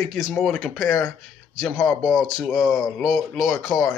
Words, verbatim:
think it's more to compare Jim Harbaugh to uh, Lloyd, Lloyd Carr.